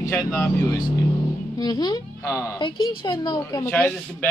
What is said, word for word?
शायद नाम ही हो इसके। हम्म हाँ, लेकिन शायद ना हो क्या मतलब। शायद